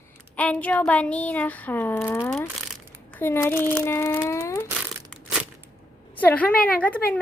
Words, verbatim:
Angel Bunny นะคะคือเนื้อดีนะส่วนข้างในนั้นก็จะเป็น